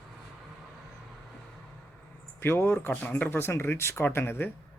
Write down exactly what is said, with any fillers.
Pure cotton, hundred percent rich cotton இது.